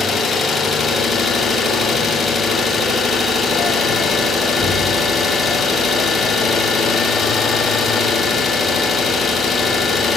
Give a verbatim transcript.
(no speech)